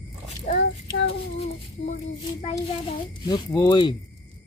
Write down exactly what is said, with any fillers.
Ơ, sao mùi gì bay ra đấy? Nước vui.